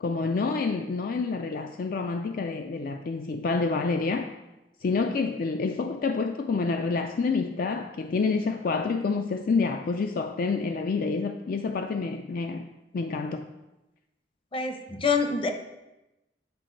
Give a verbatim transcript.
como no en, no en la relación romántica de, de la principal de Valeria, sino que el, el foco está puesto como en la relación de amistad que tienen ellas cuatro y cómo se hacen de apoyo y sostén en la vida. Y esa, y esa parte me, me, me encantó. Pues yo